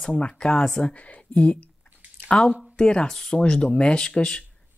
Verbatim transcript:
na casa e alterações domésticas